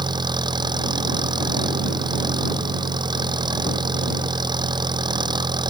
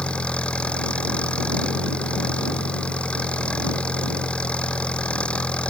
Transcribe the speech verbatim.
(no speech)